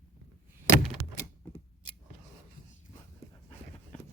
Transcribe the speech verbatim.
(no speech)